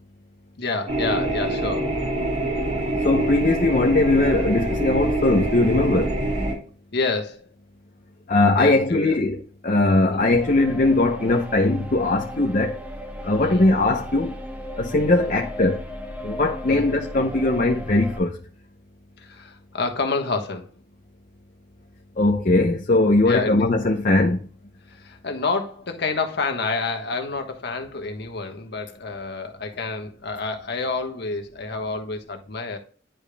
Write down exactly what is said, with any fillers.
Yeah, yeah, yeah, sure. So previously, one day we were discussing about films. Do you remember? Yes, Uh, I yes, do you? actually, uh, I actually didn't got enough time to ask you that. Uh, what if I ask you a single actor? What name does come to your mind very first? Uh, Kamal Hassan. Okay, so you are a Yeah, Kamal Hassan fan. and not the kind of fan. I, I I'm not a fan to anyone, but uh, I can. I, I I always I have always admired